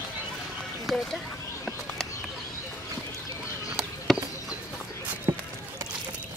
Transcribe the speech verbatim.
এটা